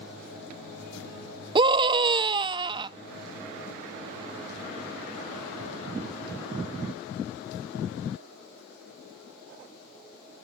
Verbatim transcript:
(no speech)